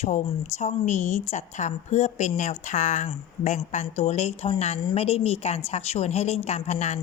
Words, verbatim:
ชมช่องนี้จัดทำเพื่อเป็นแนวทางแบ่งปันตัวเลขเท่านั้นไม่ได้มีการชักชวนให้เล่นการพนัน